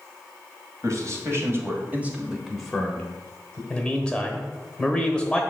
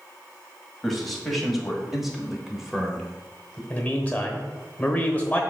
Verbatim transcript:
Her suspicions were instantly confirmed. In the meantime, Marie was quite